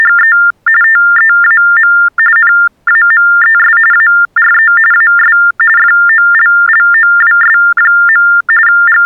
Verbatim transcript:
(no speech)